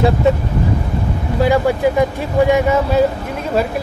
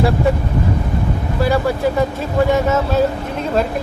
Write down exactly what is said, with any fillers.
जब तक मेरा बच्चे का ठीक हो जाएगा मैं जिंदगी भर के